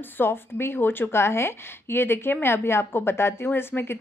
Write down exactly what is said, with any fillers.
Soft भी हो चुका है। ये देखिए मैं अभी आपको बताती हूँ इसमें कितना